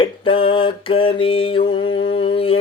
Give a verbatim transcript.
எட்டாக்கனியும்